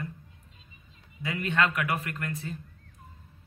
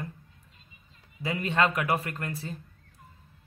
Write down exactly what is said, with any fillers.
Then we have cutoff frequency.